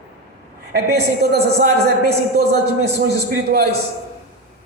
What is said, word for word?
É bênção em todas as áreas, é bênção em todas as dimensões espirituais.